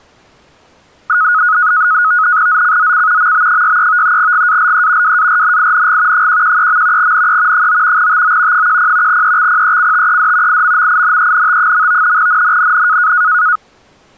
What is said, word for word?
(no speech)